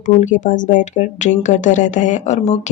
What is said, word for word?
pool के पास बैठकर drink करता रहता है और मुख्य